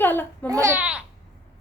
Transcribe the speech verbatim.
ਚੱਲ ਮੰਮਾ ਦੇ